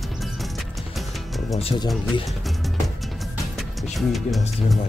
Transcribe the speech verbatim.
और वहाँ से जाएंगे कश्मीर के रास्ते में।